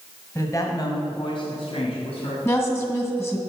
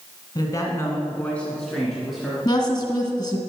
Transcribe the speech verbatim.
And at that moment, the voice of the stranger was heard. Nessa Smith